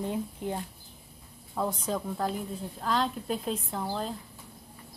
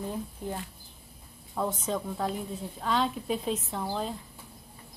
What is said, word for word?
Mesmo que a... Olha o céu como tá lindo, gente. Ah, que perfeição, olha.